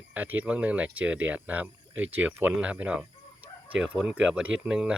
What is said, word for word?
อาทิตย์วันหนึ่งน่ะเจอแดดนะครับเอ้ยเจอฝนนะครับพี่น้องเจอฝนเกือบอาทิตย์นึงนะ